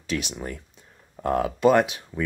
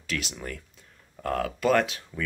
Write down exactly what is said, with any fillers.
decently. Uh, but we